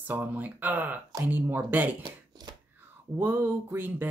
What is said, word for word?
So I'm like, ugh, I need more Betty. Whoa, Green Betty.